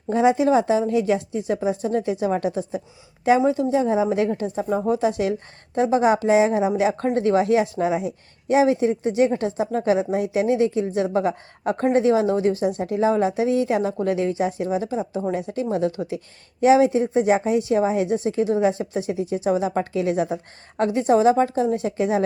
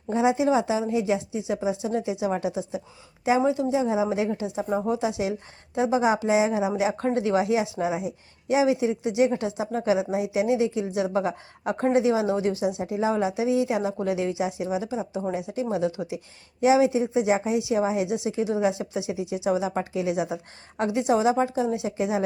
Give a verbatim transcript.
घरातील वातावरण हे जास्तीचं प्रसन्नतेचं वाटत असतं. त्यामुळे तुमच्या घरामध्ये घटस्थापना होत असेल तर बघा आपल्या या घरामध्ये अखंड दिवाही असणार आहे. या व्यतिरिक्त जे घटस्थापना करत नाही त्यांनी देखील जर बघा अखंड दिवा नऊ दिवसांसाठी लावला तरीही त्यांना कुलदेवीचा आशीर्वाद प्राप्त होण्यासाठी मदत होते. या व्यतिरिक्त ज्या काही सेवा आहे जसे की दुर्गा सप्तशतीचे चौदा पाठ केले जातात. अगदी चौदा पाठ करणे शक्य झालं